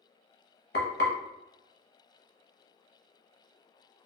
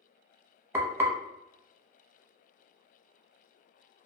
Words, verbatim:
(no speech)